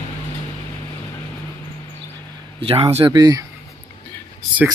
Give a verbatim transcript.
यहाँ से अभी सिक्स